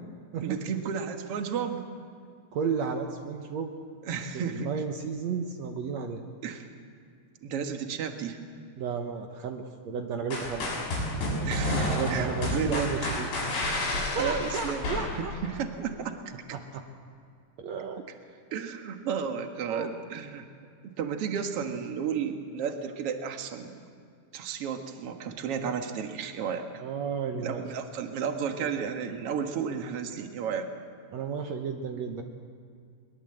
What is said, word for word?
اللي تجيب كل حلقات سبونج بوب كل حلقات سبونج بوب الناين سيزونز موجودين عليها. انت لازم تتشاف دي. لا ما تخلف بجد، انا جالي تخلف. اوه ماي جاد. طب ما تيجي اصلا نقول نقدر كده احسن شخصيات كرتونيه اتعملت في التاريخ، ايه رايك؟ اه من افضل من افضل كده يعني من اول فوق اللي احنا نازلين، ايه رايك؟ انا موافق جدا جدا.